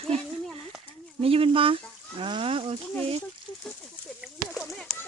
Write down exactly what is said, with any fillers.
ไม่ยืนบ่เออโอเค